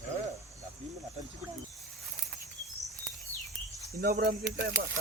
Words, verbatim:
Inobrang kita Pak.